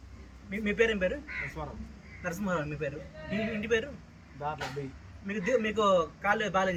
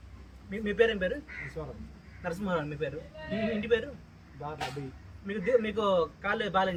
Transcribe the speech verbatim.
మీ మీ పేరు ఏం పేరు? నరసింహారావు. మీ పేరు? ఇంటి పేరు? మీకు మీకు కాళ్ళు బాగా